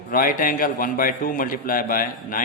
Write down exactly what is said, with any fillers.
right angle one by two multiplied by nine